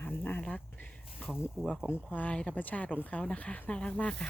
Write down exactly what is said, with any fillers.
น่ารักของวัวของควายธรรมชาติของเขานะคะน่ารักมากค่ะ